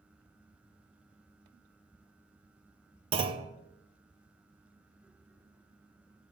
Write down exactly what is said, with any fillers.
(no speech)